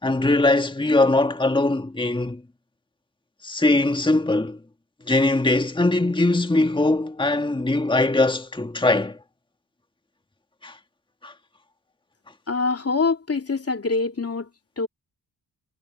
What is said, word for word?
and realize we are not alone in saying simple, genuine days, and it gives me hope and new ideas to try. Uh, hope is is a great note to